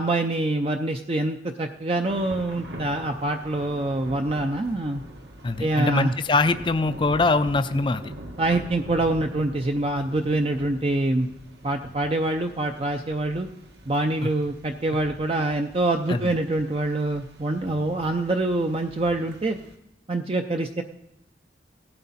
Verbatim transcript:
అమ్మాయిని వర్ణిస్తూ ఎంత చక్కగానో ఉంటది ఆ ఆ పాటలో వర్ణన. అదే. అంటే యాహ్! మంచి సాహిత్యము కూడా ఉన్న సినిమా అది. సాహిత్యం కూడా ఉన్నటువంటి సినిమా. అద్భుతమైనటువంటి పాట పాడేవాళ్ళు, పాట రాసేవాళ్ళు, బాణీలు కట్టేవాళ్ళు కూడా ఎంతో అదే. అద్భుతమైనటువంటి వాళ్ళు. వండ్ అందరూ మంచి వాళ్ళుంటే మంచిగా కలిస్తే